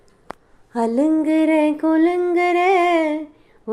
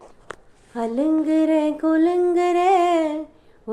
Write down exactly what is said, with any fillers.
அலுங்குற குலுங்குற